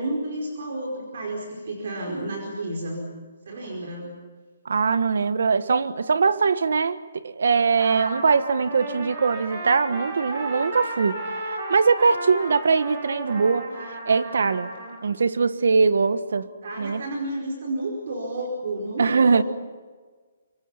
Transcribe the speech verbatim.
Londres, qual outro país que fica na divisa? Você lembra? Ah, não lembro. São, são bastante, né? É, um país também que eu te indico a visitar, muito lindo, nunca fui. Mas é pertinho, dá pra ir de trem de boa. É a Itália. Não sei se você gosta, Itália né? está na minha lista no topo, no topo.